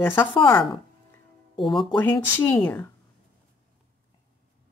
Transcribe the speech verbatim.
Dessa forma, uma correntinha.